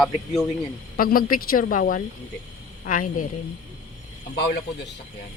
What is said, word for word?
Public viewing yan. Pag mag-picture, bawal? Hindi. Ah, hindi rin. Ang bawal na po doon sa sakyan.